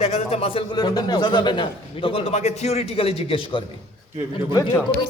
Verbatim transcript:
দেখা যাচ্ছে মাসেলগুলো এরকম বোঝা যাবে না, তখন তোমাকে থিওরিটিক্যালি জিজ্ঞেস করবে।